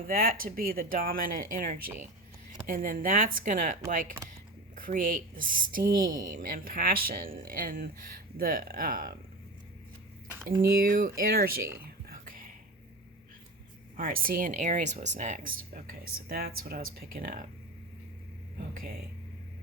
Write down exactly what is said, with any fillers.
that to be the dominant energy. And then that's gonna like create the steam and passion and the um, new energy. Okay. All right, see, and Aries was next. Okay, so that's what I was picking up. Okay.